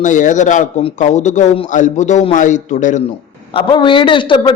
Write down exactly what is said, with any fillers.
ഏതൊരാൾക്കും കൗതുകവും അത്ഭുതവുമായി തുടരുന്നു. അപ്പോൾ വീഡിയോ ഇഷ്ടപ്പെട്ട